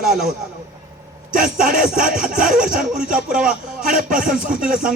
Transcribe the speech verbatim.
आला होता. त्या साडेसात हजार वर्षांपूर्वीचा पुरावा हडप्पा संस्कृतीला